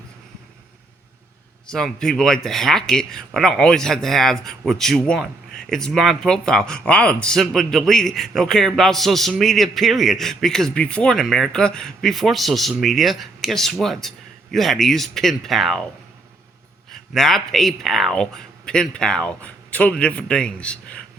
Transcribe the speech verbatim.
Some people like to hack it, but I don't always have to have what you want. It's my profile. I'll simply delete it. Don't care about social media, period. Because before in America, before social media, guess what? You had to use pen pal. Not PayPal, pen pal. Totally different things.